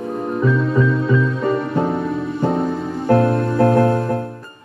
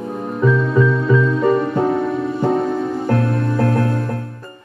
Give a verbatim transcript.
(no speech)